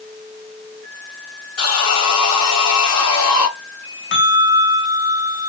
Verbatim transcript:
(no speech)